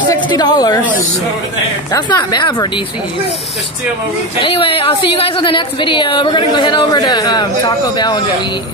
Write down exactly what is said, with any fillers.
sixty dollars. That's not bad for D C. Anyway, I'll see you guys on the next video. We're gonna go head over to um, Taco Bell and go eat.